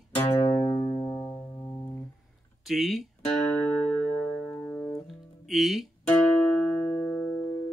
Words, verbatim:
D, E,